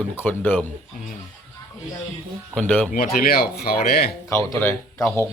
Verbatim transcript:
คนคนเดิมคนเดิมงวดที่แล้วเขาเด้เขาตัวไหนเก้าหก